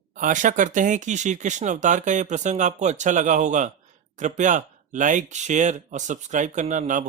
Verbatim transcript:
आशा करते हैं कि श्री कृष्ण अवतार का ये प्रसंग आपको अच्छा लगा होगा। कृपया लाइक, शेयर और सब्सक्राइब करना ना